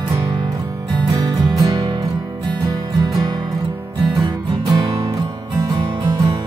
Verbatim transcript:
(no speech)